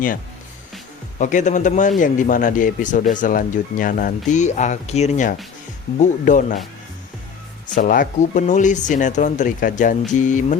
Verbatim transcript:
Oke teman-teman, yang dimana di episode selanjutnya nanti akhirnya Bu Donna selaku penulis sinetron Terikat Janji